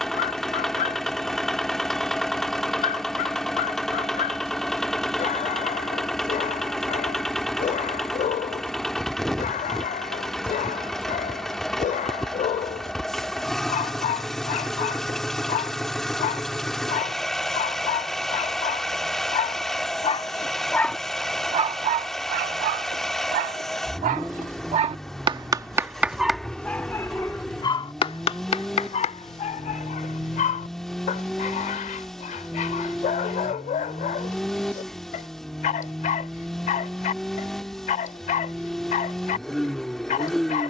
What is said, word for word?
(no speech)